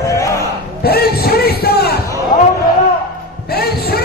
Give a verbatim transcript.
Pensionista!